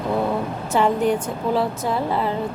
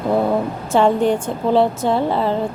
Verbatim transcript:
তো চাল দিয়েছে, পোলাও চাল আর